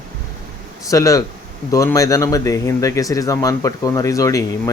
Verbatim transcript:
सलग दोन मैदानामध्ये हिंद केसरीचा मान पटकावणारी जोडी